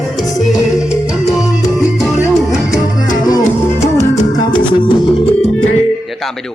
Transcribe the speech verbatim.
เดี๋ยวตามไปดู